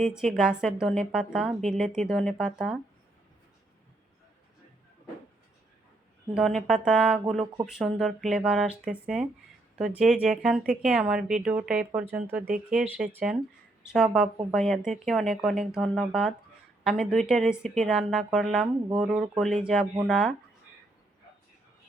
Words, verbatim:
দিয়েছি গাছের ধনেপাতা, বিলেতি ধনেপাতা। ধনেপাতাগুলো খুব সুন্দর ফ্লেভার আসতেছে। তো যে যেখান থেকে আমার ভিডিওটা এই পর্যন্ত দেখে এসেছেন সব আপু ভাইয়াদেরকে অনেক অনেক ধন্যবাদ। আমি দুইটা রেসিপি রান্না করলাম, গরুর কলিজা ভুনা